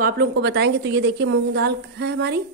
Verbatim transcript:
तो आप लोगों को बताएंगे। तो ये देखिए मूंग दाल है हमारी।